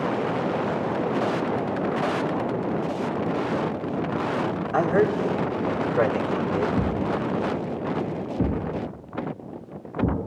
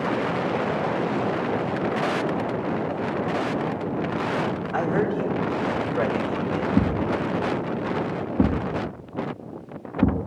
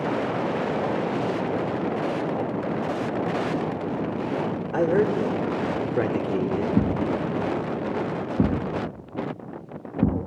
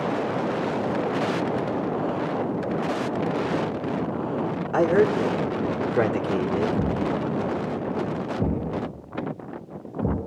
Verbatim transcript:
I've heard of it, cried the king.